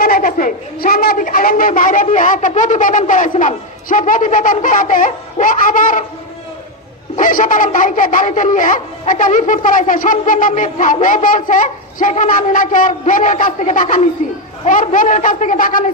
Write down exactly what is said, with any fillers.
সাংবাদিক আলমগীর বাইরে দিয়ে একটা প্রতিবেদন করেছিলাম। সে প্রতিবেদন করাতে ও আবার খুরশেদ আলম ভাইকে বাড়িতে নিয়ে একটা রিপোর্ট করাইছে, সম্পূর্ণ মিথ্যা। ও বলছে সেখানে আমি নাকি ওর বোনের কাছ থেকে টাকা নিছি, ওর বোনের কাছ থেকে টাকা নিছি।